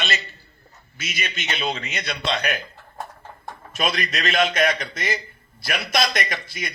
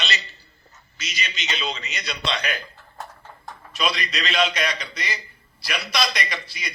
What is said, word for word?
मालिक बीजेपी के लोग नहीं है, जनता है। चौधरी देवीलाल कहा करते जनता तय करती है